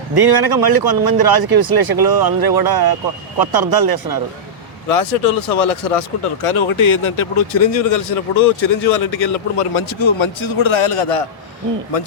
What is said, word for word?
దీని వెనక మళ్ళీ కొంతమంది రాజకీయ విశ్లేషకులు అందరూ కూడా కొత్త అర్థాలు చేస్తున్నారు. రాసేటోళ్ళు సవా లక్ష రాసుకుంటారు, కానీ ఒకటి ఏంటంటే ఇప్పుడు చిరంజీవిని కలిసినప్పుడు చిరంజీవి వాళ్ళ ఇంటికి వెళ్ళినప్పుడు మరి మంచికి మంచిది కూడా రాయాలి కదా. మంచి